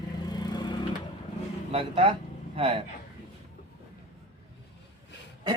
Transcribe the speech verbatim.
लगता है।